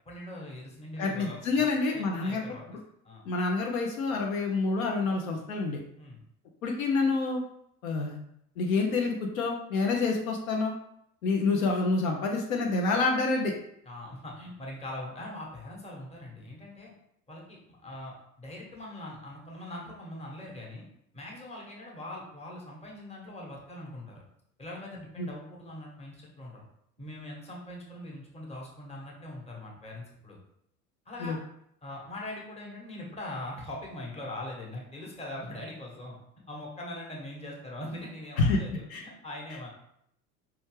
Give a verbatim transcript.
అప్పటినుండి లిస్టెనింగ్ అది మీరు బాగా నిజంగానండి మా నాన్నగారు చేసేవాళ్ళా? ఇప్పుడు ఆ! మా నాన్నగారి వయసు అరవై మూడు అరవై నాలుగు సంవత్సరాలండి. హ్మ్. ఇప్పటికి నన్ను ఆహ్, "నీకేం తెలీదు కూర్చో, నేనే చేసుకొస్తాను. నీ నువ్వు స నువ్వు సంపాదిస్తే నేను తినాలా" అంటారండి. ఆ! మరింక అలా ఉంటా మా పేరెంట్స్ అలా ఉంటారండి. ఏంటంటే వాళ్ళకి ఆహ్, డైరెక్ట్ మనల్ని అన్ అన కొంతమంది అంటారు, కొంతమంది అనలేరు గానీ, మాక్సిమం వాళ్ళకేంటంటే వాళ్ వాళ్ళు సంపాదించిన దాంట్లో వాళ్ళు బతకాలనుకుంటారు. పిల్లల మీద డిపెండ్ హ్మ్. అవ్వకూడదు అన్నట్టు మైండ్ సెట్‌లో ఉంటారు. మేము ఎంత సంపాదించుకున్నా మీరు ఉంచుకోండి, దాసుకోండి అన్నట్టే ఉంటారన్నమాట పేరెంట్స్ ఎప్పుడు. అలాగా ఓకే. ఆహ్, మా డ్యాడీ కూడా ఏంటంటే నేనెప్పుడు ఆ టాపిక్ మా ఇంట్లో రాలేదండి. నాకు తెలుసు కదా! మా డ్యాడీ కోసం ఆ మొక్కన్నానంటే నన్నేం చేస్తారో అందుకని నేనేం అనలేదు. ఆయనేమ